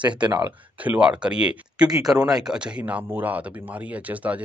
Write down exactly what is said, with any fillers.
ਸਿਹਤ ਦੇ ਨਾਲ ਖਿਲਵਾੜ ਕਰੀਏ, ਕਿਉਂਕਿ ਕਰੋਨਾ ਇੱਕ ਅਜਿਹੀ ਨਾਮੁਰਾਦ ਬਿਮਾਰੀ ਹੈ ਜਿਸ ਦਾ